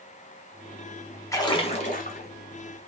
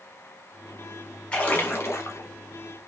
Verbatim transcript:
(no speech)